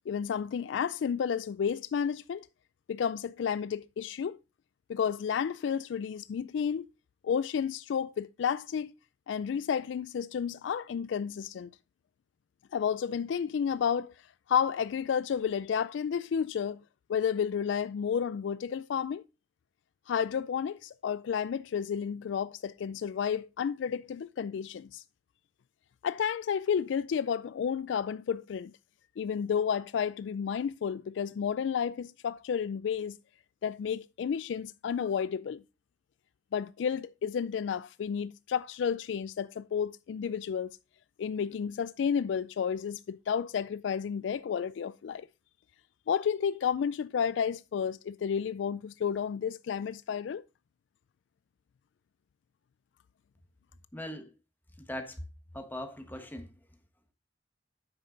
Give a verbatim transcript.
Even something as simple as waste management becomes a climatic issue because landfills release methane, oceans choke with plastic, and recycling systems are inconsistent. I've also been thinking about how agriculture will adapt in the future, whether we'll rely more on vertical farming, hydroponics, or climate resilient crops that can survive unpredictable conditions. At times, I feel guilty about my own carbon footprint, even though I try to be mindful because modern life is structured in ways that make emissions unavoidable. But guilt isn't enough. We need structural change that supports individuals in making sustainable choices without sacrificing their quality of life. What do you think government should prioritize first if they really want to slow down this climate spiral? Well, that's a powerful question.